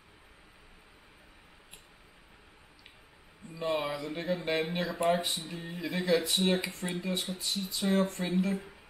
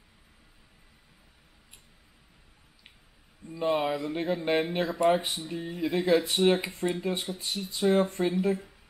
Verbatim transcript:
Nej, der ligger en anden. Jeg kan bare ikke sådan lige... Det er ikke altid, jeg kan finde det. Jeg skal tid til at finde det.